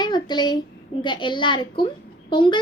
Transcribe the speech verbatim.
மக்களே, உங்கள் எல்லாருக்கும் பொங்கல்